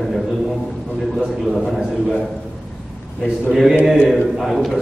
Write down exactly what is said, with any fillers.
Entonces no, no te puedas enclosar en ese lugar. La historia viene de algo personal.